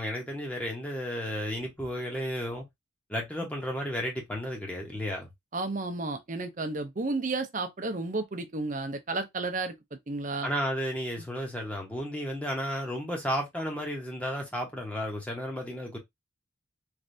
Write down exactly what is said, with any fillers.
எனக்கு தெரிஞ்சு வேற எந்த இனிப்பு வகையிலயும் லட்டுல பண்ற மாரி வெரைட்டி பண்ணது கிடையாது இல்லையா? ஆமாமா. எனக்கு அந்த பூந்தியா சாப்பிட ரொம்ப பிடிக்குங்க. அந்த கலர் கலரா இருக்கு பார்த்தீங்களா? ஆனா அது நீங்க சொன்னது சரிதான். பூந்தி வந்து ஆனா ரொம்ப சாஃப்ட்டான மாரி இருந்தா தான் சாப்பிட நல்லாயிருக்கும். சில நேரம் பார்த்தீங்கன்னா, அது கொ